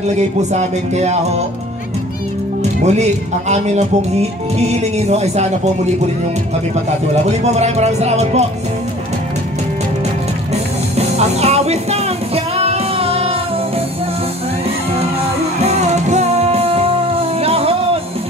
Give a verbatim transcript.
Lagay po sa amin, kaya ho muli ang amin lang pong hi hihilingin ho ay sana po muli po rin yung kami pagkatiwala. Muli po maraming maraming salamat po. Ang awit ng